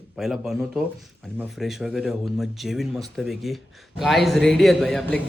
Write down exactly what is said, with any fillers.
पहिला बनवतो आणि मग फ्रेश वगैरे होऊन मग जेवीन मस्तपैकी. गाईज रेडी आहेत भाई आपले